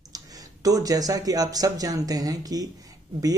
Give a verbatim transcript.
तो जैसा कि आप सब जानते हैं कि बी